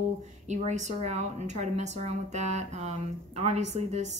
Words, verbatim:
eraser out and try to mess around with that. Um, obviously this